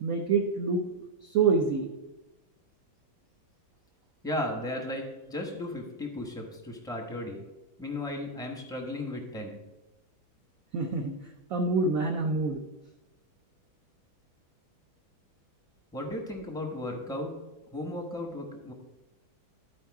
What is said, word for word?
make it look so easy. Yeah, they are like just do fifty push ups to start your day. Meanwhile, I am struggling with ten. A mood, man, a mood. What do you think about workout? Home workout? work-